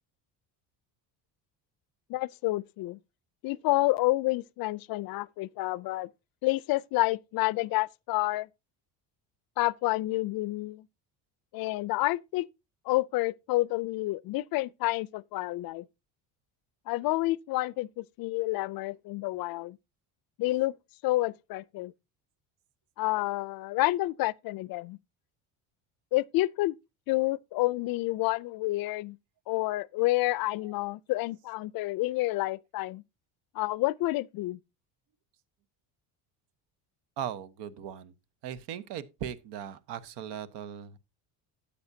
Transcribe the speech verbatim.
That's so true. People always mention Africa, but places like Madagascar, Papua New Guinea, and the Arctic offer totally different kinds of wildlife. I've always wanted to see lemurs in the wild. They look so expressive. Uh, random question again. If you could choose only one weird or rare animal to encounter in your lifetime, uh, what would it be? Oh, good one. I think I'd pick the axolotl